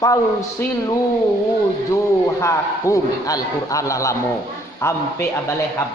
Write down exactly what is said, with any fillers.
Fausilu wujuhakum Al-Qur'an lalamo ampe abale